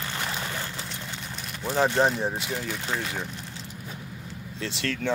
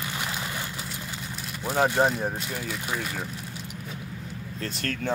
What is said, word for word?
We're not done yet. It's going to get crazier. It's heating up.